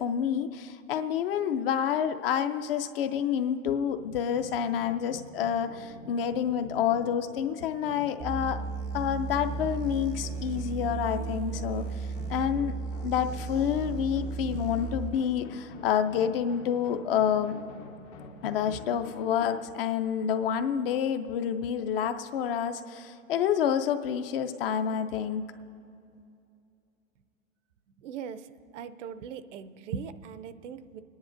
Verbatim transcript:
for me. And even where I'm just getting into this and I'm just uh, getting with all those things, and I uh, uh, that will makes easier, I think so. And that full week we want to be uh, get into um rushed of works, and the one day it will be relaxed for us. It is also precious time, I think. Yes, I totally agree, and I think